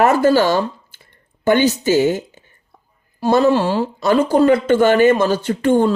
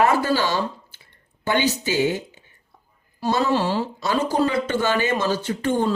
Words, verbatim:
ప్రార్థన ఫలిస్తే మనం అనుకున్నట్టుగానే మన చుట్టూ ఉన్న